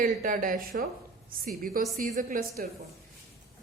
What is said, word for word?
delta dash of C because C is a cluster form.